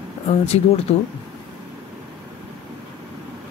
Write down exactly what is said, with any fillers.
ചെയ്തു കൊടുത്തു.